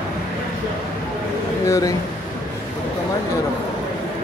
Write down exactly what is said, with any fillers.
Maneiro, hein? Tá maneiro.